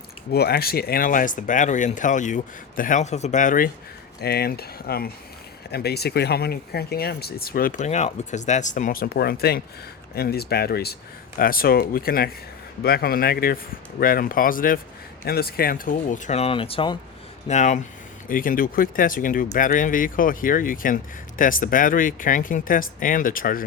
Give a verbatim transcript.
we'll actually analyze the battery and tell you the health of the battery and um, and basically how many cranking amps it's really putting out, because that's the most important thing in these batteries. Uh, so we connect black on the negative, red on positive, and the scan tool will turn on on its own. Now you can do quick tests, you can do battery and vehicle. Here you can test the battery, cranking test, and the charging